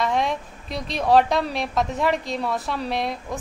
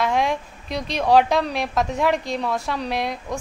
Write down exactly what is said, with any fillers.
है, क्योंकि ऑटम में पतझड़ के मौसम में उस